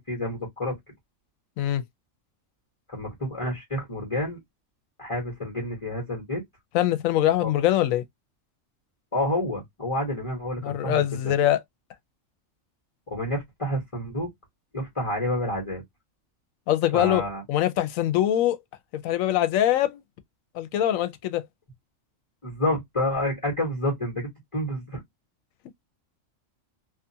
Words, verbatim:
في زي مذكرات كده. امم كان مكتوب انا الشيخ مرجان حابس الجن في هذا البيت. استنى استنى، مرجان احمد اه مرجان ولا ايه؟ اه هو هو عادل امام هو اللي كان نهار صاحب البيت ده. ازرق. ومن يفتح الصندوق يفتح عليه باب العذاب. قصدك ف بقى له ومن يفتح الصندوق يفتح عليه باب العذاب؟ قال كده ولا ما قالش كده؟ بالظبط، آه، انا كان بالظبط انت جبت التون بالظبط.